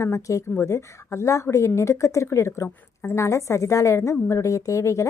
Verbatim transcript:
நம்ம கேட்கும்போது அல்லாஹுடைய நெருக்கத்திற்குள் இருக்கிறோம். அதனால் சஜிதால இருந்து உங்களுடைய தேவைகளை